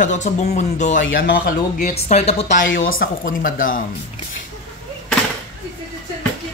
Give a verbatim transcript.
Shoutout sa buong mundo. Ayan mga kalugit. Start na po tayo sa kuko ni Madam.